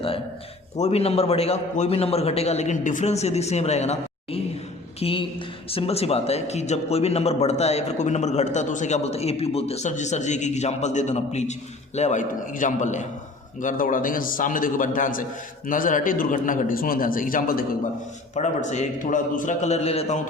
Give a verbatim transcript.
है। कोई भी नंबर बढ़ेगा कोई भी नंबर घटेगा, लेकिन डिफरेंस यदि सेम रहेगा ना, कि सिंपल सी बात है कि जब कोई भी नंबर बढ़ता है या फिर कोई भी नंबर घटता है तो उसे क्या बोलते हैं, एपी बोलते हैं। सर जी सर जी एक एग्जांपल दे दो ना प्लीज। ले भाई तू एग्जांपल ले, गर्दा उड़ा देंगे। सामने देखो एक बार ध्यान से, नजर हटे दुर्घटना घटी, सुनो ध्यान से। एग्जांपल देखो एक बार फटाफट से। एक थोड़ा दूसरा कलर ले लेता हूँ,